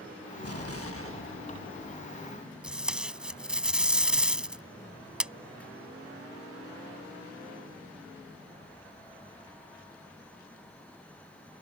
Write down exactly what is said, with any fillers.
(no speech)